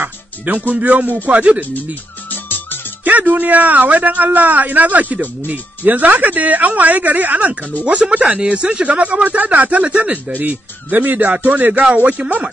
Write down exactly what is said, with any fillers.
idan kun biyo mu kwaji dalili. Ke duniya wai dan Allah ina zaki da mu ne, yanzu haka dai an waye gari a nan Kano wasu mutane sun shiga makabarta da talatanin dare game da tone gawawwakin mamata.